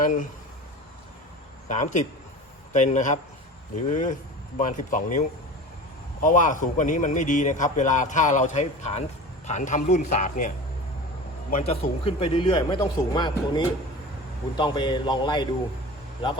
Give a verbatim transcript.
สามสิบเซนนะครับหรือประมาณสิบสองนิ้วเพราะว่าสูงกว่านี้มันไม่ดีนะครับเวลาถ้าเราใช้ฐานฐานทำรุ่นศาสตร์เนี่ยมันจะสูงขึ้นไปเรื่อยๆไม่ต้องสูงมากตัวนี้คุณต้องไปลองไล่ดูแล้ว